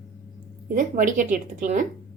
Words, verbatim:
இதை வடிகட்டி எடுத்துக்கலாங்க.